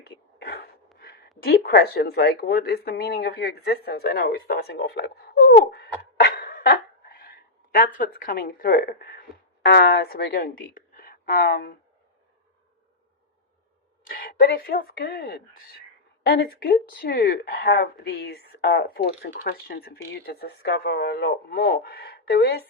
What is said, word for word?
deep questions like, what is the meaning of your existence? I know we're starting off like, whoo. That's what's coming through. Uh, so we're going deep. Um, but it feels good. And it's good to have these uh, thoughts and questions and for you to discover a lot more. There is